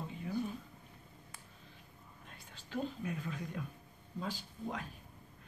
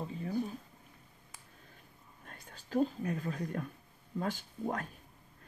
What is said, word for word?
Ahí estás tú. Mira qué florecilla más guay.